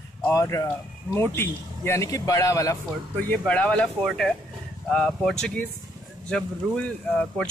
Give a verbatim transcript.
और मोटी यानी कि बड़ा वाला फोर्ट। तो ये बड़ा वाला फोर्ट है। पोर्चुगीज़ जब रूल